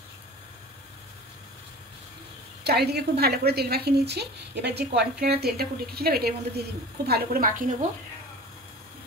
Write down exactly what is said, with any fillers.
চারিদিকে খুব ভালো করে তেল মাখিয়ে নিয়েছি। এবার যে কর্নফ্লাওয়ার তেলটা রেখেছিলাম এটার মধ্যে দিয়ে খুব ভালো করে মাখিয়ে নেবো।